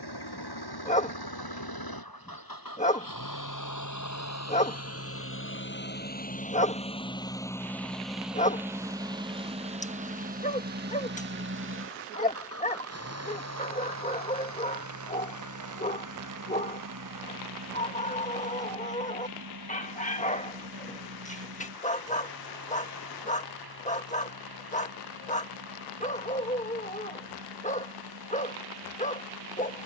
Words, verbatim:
(no speech)